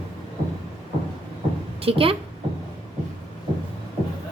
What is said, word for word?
ठीक है।